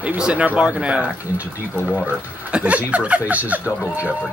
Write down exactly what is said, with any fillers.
Babysitting our bargain out into deeper water. The zebra faces double jeopardy.